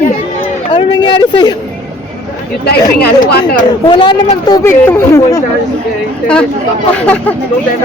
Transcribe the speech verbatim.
Ano nangyari sa'yo? Yung diving, ano, water. Wala namang tubig.